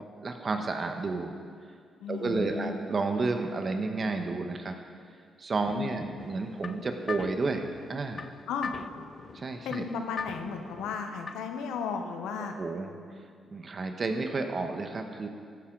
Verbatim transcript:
รักความสะอาดดู อืเราก็เลย อะ ม ลองเริ่มอะไรง่าย ๆ ดูนะครับ สอง เนี่ย เหมือนผมจะป่วยด้วย อา อ้อ ใชเป็น่ ๆ ประมาณไหน? เหมือนกับว่าหายใจไม่ออก หรือว่า โอ้โฮ อืม หายใจไม่ค่อยออกเลยครับ คือ